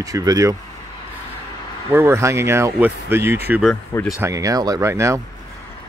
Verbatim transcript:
YouTube video where we're hanging out with the YouTuber. We're just hanging out like right now.